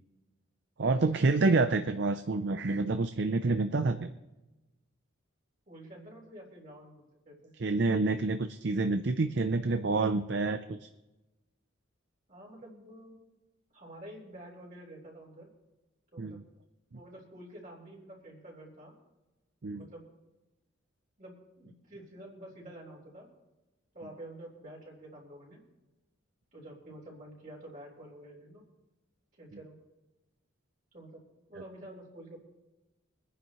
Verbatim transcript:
और तो खेलते क्या थे फिर वहां स्कूल में अपने, मतलब कुछ खेलने के लिए मिलता था क्या? स्कूल के अंदर मतलब या फिर ग्राउंड में मतलब कैसे? खेलने वेलने के लिए कुछ चीजें मिलती थी, खेलने के लिए बॉल बैट कुछ? हाँ मतलब हमारा ही बैट वगैरह रहता था उधर। तो हम्म। मतलब वो मतलब स्कूल के सामने ही मतलब फ्रेंड का घर था। तो हम्म। मतलब मतलब सी- सीधा बस सीधा जाना होता था। तो वहाँ पे मतलब बैट रख दिया था हम लोगों ने। तो जब भी मतलब मन किया तो बैट बॉल वगैरह ले लो, खेलते रहो। तो मतलब वो तो हमेशा मतलब स्कूल के